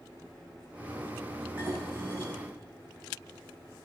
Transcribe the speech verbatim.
(no speech)